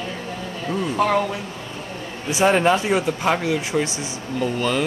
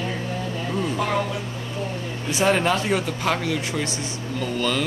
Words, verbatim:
Ooh. Decided not to go with the popular choices, Malone.